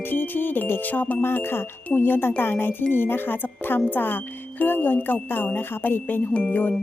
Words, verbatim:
ที่ที่เด็กๆชอบมากๆค่ะหุ่นยนต์ต่างๆในที่นี้นะคะจะทำจากเครื่องยนต์เก่าๆนะคะประดิษฐ์เป็นหุ่นยนต์